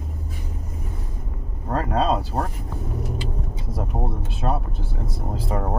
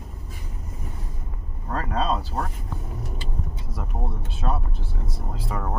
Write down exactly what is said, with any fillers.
Right now it's working. Since I pulled in the shop, it just instantly started working.